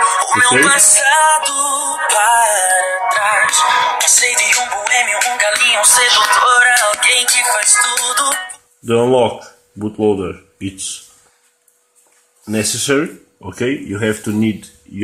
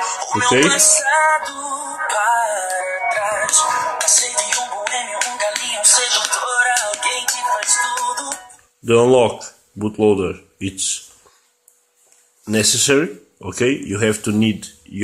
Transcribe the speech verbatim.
O meu passado para trás. Passei de um boêmio, um galinho, um sedutor, alguém que faz tudo. The unlock bootloader, it's necessary, okay? You have to need